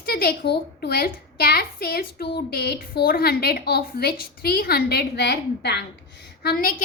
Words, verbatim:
देखो twelfth, cash sales to date four hundred of which three hundred where banked. हमने